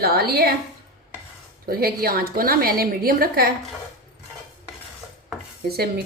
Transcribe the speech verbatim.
ला लिया है। चूल्हे की आंच को ना मैंने मीडियम रखा है। इसे